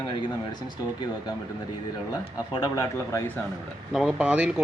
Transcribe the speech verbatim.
കഴിക്കുന്ന medicine stock ചെയ്ത് വെക്കാൻ പറ്റുന്ന രീതിയിലുള്ള അഫോർഡബിൾ ആയിട്ടുള്ള പ്രൈസ് ആണ് ഇവിടെ. നമുക്ക് പാതിയിൽ